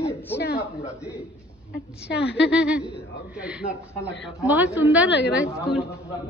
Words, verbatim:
अच्छा बहुत सुंदर लग रहा है स्कूल।